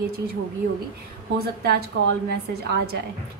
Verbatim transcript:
ये चीज़ होगी होगी हो सकता है आज कॉल मैसेज आ जाए।